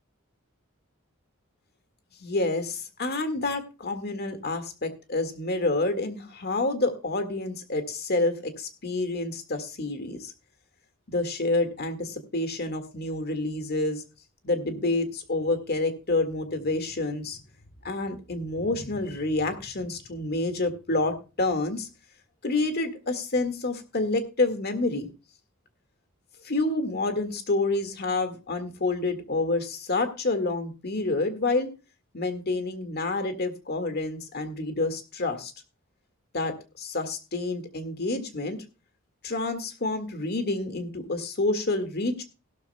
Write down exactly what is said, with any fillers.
Yes, and that communal aspect is mirrored in how the audience itself experienced the series. The shared anticipation of new releases, the debates over character motivations, and emotional reactions to major plot turns created a sense of collective memory. Few modern stories have unfolded over such a long period while maintaining narrative coherence and readers' trust. That sustained engagement transformed reading into a social reach,